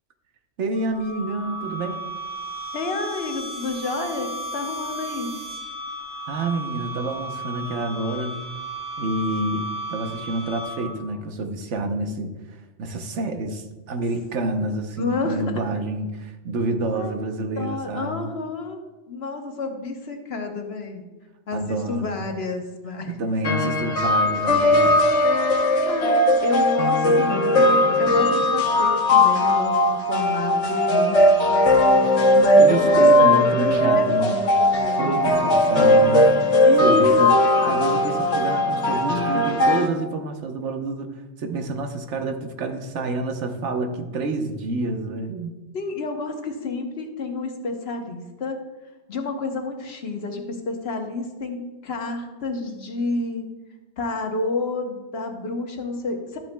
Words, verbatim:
Ei, amiga, tudo bem? Ei, amigo, tudo jóia? O que você tá arrumando aí? Ah, menina, tava almoçando aqui agora e tava assistindo um Trato Feito, né? Que eu sou viciado nesse, nessas séries americanas, assim, com dublagem duvidosa brasileira, No- sabe? Aham. Nossa, eu sou obcecada, velho. Assisto Adoro. várias, Eu várias. também assisto várias, várias. Ah, eu gosto de. Eu gosto de Trato Feito também. Eu gosto do formato, Eu mas gostei do modo como ele é abre tudo, sabe? Você vê que, isso. às vezes, a pessoa chega na consulta muito que ele tem todas as informações do Barão do... Você pensa, nossa, esse cara deve ter ficado ensaiando essa fala aqui três dias, velho. Sim, e eu gosto que sempre tem um especialista de uma coisa muito X. É tipo especialista em cartas de tarô da bruxa, não sei.